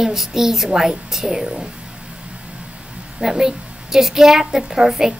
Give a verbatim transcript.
change these white too. Let me just get the perfect